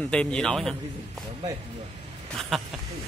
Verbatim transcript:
Tim gì nổi hả?